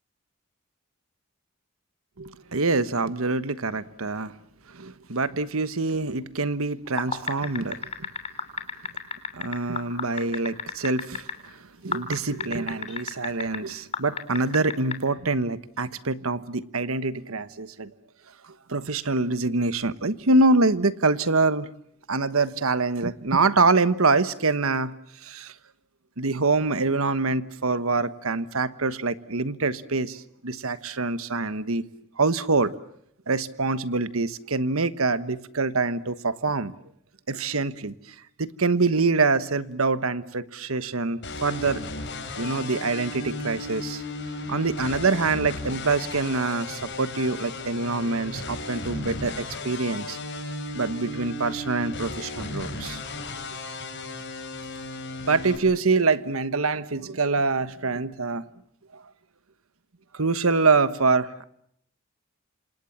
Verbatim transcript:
Yes, absolutely correct. Uh, but if you see, it can be transformed uh, by like self discipline and resilience. But another important like aspect of the identity crisis, like professional resignation, like you know, like the cultural another challenge. Like not all employees can. Uh, the home environment for work and factors like limited space, distractions, and the household responsibilities can make a difficult time to perform efficiently. That can be lead a self-doubt and frustration further, you know, the identity crisis. On the another hand, like employees can uh, support you like environments often to better experience, but between personal and professional roles. But if you see like mental and physical uh, strength uh, crucial uh, for